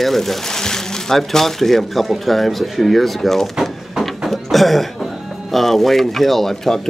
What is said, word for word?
Canada. I've talked to him a couple times a few years ago. uh, Wayne Hill, I've talked to